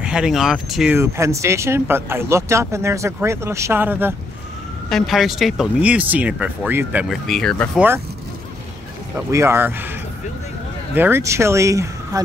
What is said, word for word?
Heading off to Penn Station, but I looked up and there's a great little shot of the Empire State Building. You've seen it before. You've been with me here before. But we are very chilly.